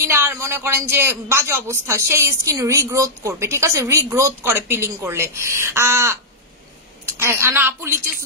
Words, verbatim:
আর মনে করেন যে বাজে অবস্থা, সেই স্কিন রিগ্রোথ করবে, ঠিক আছে, রিগ্রোথ করে পিলিং করলে। আহ আপু লিচু